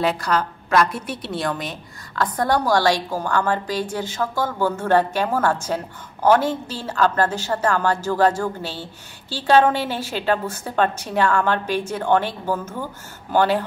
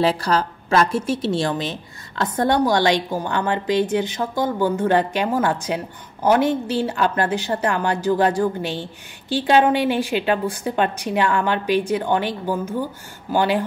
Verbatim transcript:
লেখা প্রাকৃতিক নিয়মে। আসসালামু আলাইকুম আমার পেজের সকল বন্ধুরা কেমন আছেন? অনেক দিন আপনাদের সাথে আমার যোগাযোগ নেই, কি কারণে নেই সেটা বুঝতে পারছি না। আমার পেজের অনেক বন্ধু মনে